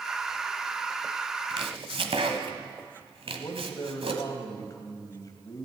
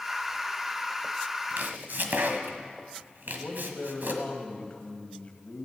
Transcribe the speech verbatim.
What is their problem?